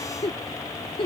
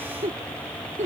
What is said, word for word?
(no speech)